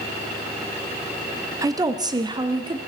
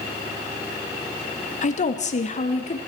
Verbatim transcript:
I don't see how we could